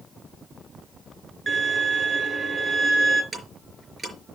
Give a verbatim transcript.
(no speech)